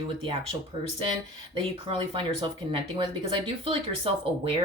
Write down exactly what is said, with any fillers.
with the actual person that you currently find yourself connecting with, because I do feel like you're self-aware